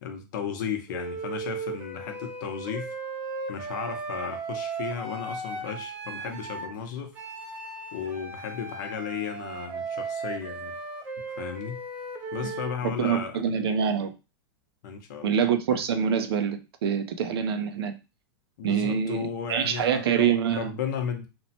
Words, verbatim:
التوظيف يعني. فانا شايف ان حته التوظيف مش هعرف اخش فيها، وانا اصلا مبقاش ما بحبش ابقى موظف، وبحب يبقى حاجه ليا انا شخصيه يعني، فاهمني؟ بس فبحاول ربنا أ- يوفقنا جميعا و- ان شاء ونلاقوا الله. الفرصة المناسبة اللي ت- تتيح لنا إن إحنا بالظبط، ن- نعيش ويعني حياة ر- ر- كريمة. ربنا مد